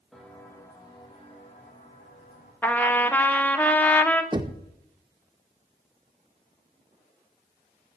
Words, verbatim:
(no speech)